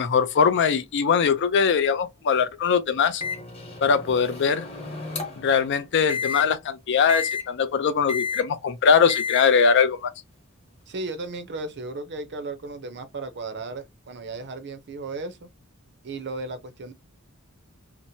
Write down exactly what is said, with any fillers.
mejor forma y, y bueno, yo creo que deberíamos como hablar con los demás para poder ver realmente el tema de las cantidades, si están de acuerdo con lo que queremos comprar o si quieren agregar algo más. Sí, yo también creo eso, yo creo que hay que hablar con los demás para cuadrar, bueno, ya dejar bien fijo eso y lo de la cuestión